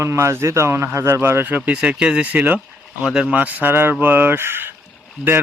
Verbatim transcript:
মাছ দিই তখন হাজার বারোশো পিসে কেজি ছিল। আমাদের মাছ ছাড়ার বয়স দেড়